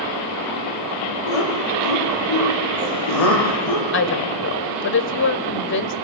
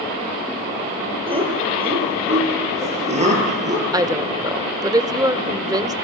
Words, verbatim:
I don't know. But if you are convinced